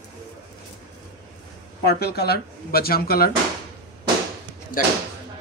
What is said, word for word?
purple colour বা জাম colour, দেখো